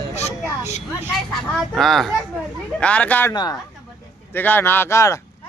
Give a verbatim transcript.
हा यार काढ ना ते काय ना काढ